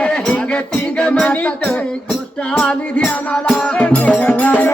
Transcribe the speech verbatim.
हिंग तिंग म्हणीत गोष्ट आली ध्यानाला